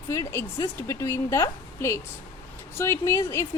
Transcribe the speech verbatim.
field exists between the plates. So it means if